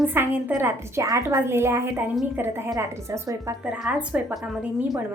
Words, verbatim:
सांगेन तर रात्रीचे आठ वाजलेले आहेत आणि मी करत आहे रात्रीचा स्वयंपाक. तर आज स्वयंपाकामध्ये मी बनवत